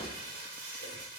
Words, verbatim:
(no speech)